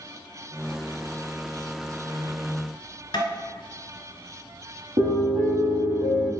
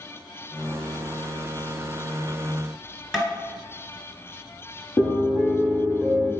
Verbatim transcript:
(no speech)